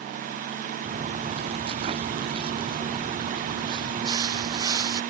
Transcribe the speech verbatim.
(no speech)